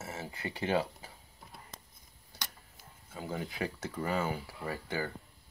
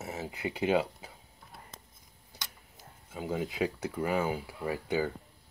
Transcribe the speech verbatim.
and check it out. I'm gonna check the ground right there.